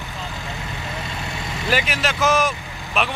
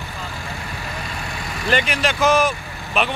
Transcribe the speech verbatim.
लेकिन देखो